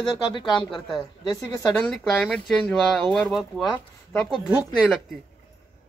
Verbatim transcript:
का भी काम करता है। जैसे कि सडनली क्लाइमेट चेंज हुआ, ओवरवर्क हुआ तो आपको भूख नहीं लगती,